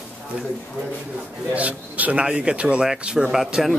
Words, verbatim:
So now you get to relax for about ten minutes.